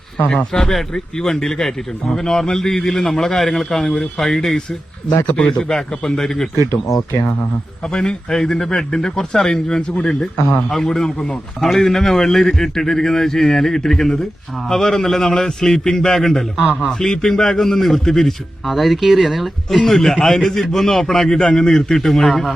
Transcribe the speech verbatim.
Extra battery ഈ വണ്ടിയിൽ കയറ്റിയിട്ടുണ്ട്. നമുക്ക് നോർമൽ രീതിയിൽ നമ്മളെ കാര്യങ്ങൾക്കാണെങ്കിൽ ഒരു ഫൈവ് ഡേയ്സ് ബാക്കപ്പ് കിട്ടും ബാക്കപ്പ് എന്തായാലും കിട്ടും. ഓക്കെ. അപ്പൊ ഇനി ഇതിന്റെ ബെഡിന്റെ കുറച്ച് അറേഞ്ച്മെന്റ്സ് കൂടി ഉണ്ട്, അതും കൂടി നമുക്ക് നോക്കാം. നമ്മൾ ഇതിന്റെ മുകളിൽ ഇട്ടിട്ടിരിക്കുന്നത് വെച്ച് കഴിഞ്ഞാൽ ഇട്ടിരിക്കുന്നത് വേറെ ഒന്നല്ല, നമ്മളെ സ്ലീപ്പിംഗ് ബാഗ് ഉണ്ടല്ലോ, സ്ലീപ്പിംഗ് ബാഗ് ഒന്ന് നിവർത്തി പിരിച്ചു. അതായത് ഒന്നുമില്ല, അതിന്റെ സിബ് ഒന്ന് ഓപ്പൺ ആക്കിയിട്ട് അങ്ങനെ നിർത്തി കിട്ടുമ്പോഴേക്കും